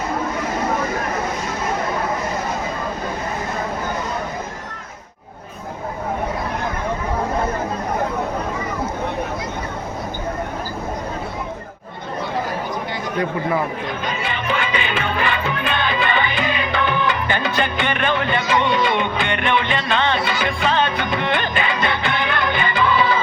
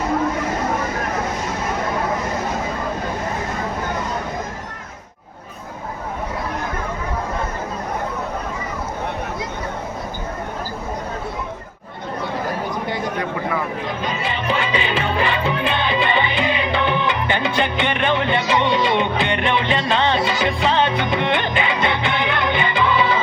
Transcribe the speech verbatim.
त्यांच्या करवल्या गो करवल्या नाजूक साजूक